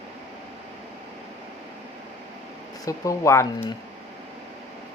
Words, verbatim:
ซูเปอร์วัน